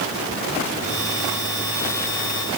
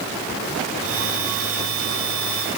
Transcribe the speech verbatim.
(no speech)